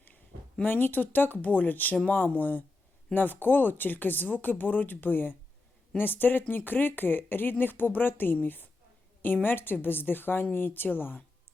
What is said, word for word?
Мені тут так боляче, мамо. Навколо тільки звуки боротьби, нестерпні крики рідних побратимів і мертві бездиханні тіла.